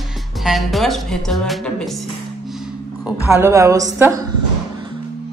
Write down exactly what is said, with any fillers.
Hand wash, ভেতরেও একটা basin, খুব ভালো ব্যবস্থা।